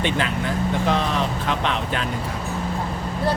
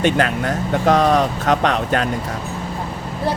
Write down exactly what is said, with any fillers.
ติดหนังนะแล้วก็ข้าวเปล่าจานหนึ่งครับ